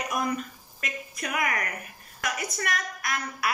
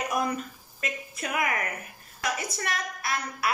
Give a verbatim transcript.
on picture. So it's not an